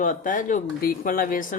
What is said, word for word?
होता है जो बीक वाला बेसन